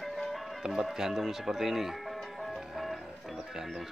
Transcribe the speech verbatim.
tempat gantung seperti ini. Nah, tempat gantung